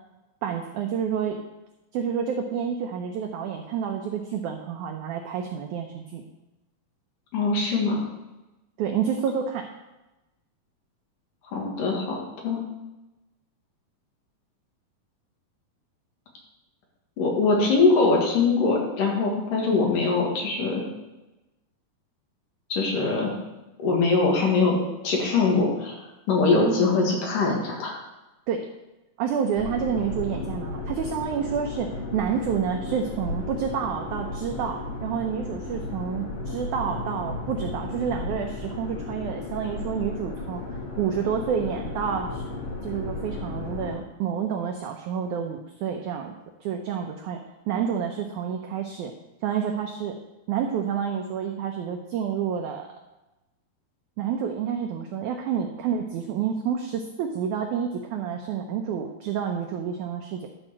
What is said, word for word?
版呃，就是说，就是说这个编剧还是这个导演看到了这个剧本很好，拿来拍成了电视剧。哦，是吗？对，你去搜搜看。好的，好的。我我听过，我听过，然后但是我没有，就是就是我没有还没有去看过，那我有机会去看一下它。对，而且我觉得她这个女主演技还蛮好，她就相当于说是男主呢是从不知道到知道，然后女主是从知道到不知道，就是两个人时空是穿越的，相当于说女主从五十多岁演到就是说非常的懵懂的小时候的五岁这样子，就是这样子穿越。男主呢是从一开始，相当于说他是男主，相当于说一开始就进入了。男主应该是怎么说呢？要看你看的集数，你从十四集到第一集看的是男主知道女主一生的事情，